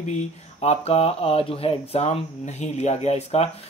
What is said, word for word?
भी आपका जो है एग्जाम नहीं लिया गया इसका।